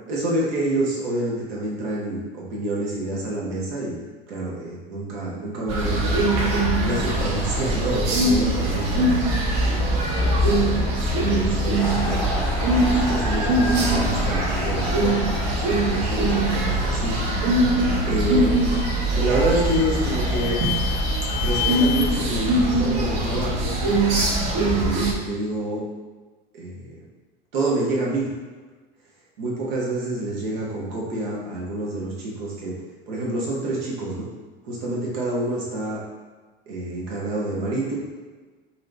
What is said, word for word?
Es obvio que ellos obviamente también traen opiniones, ideas a la mesa y claro que nunca, nunca va a haber una separación. La verdad es que ellos como que respetan mucho su trabajo. Te digo, eh, todo me llega a mí. Muy pocas veces les llega con copia a algunos de los chicos que, por ejemplo, son tres chicos, ¿no? Justamente cada uno está eh, encargado de Marito,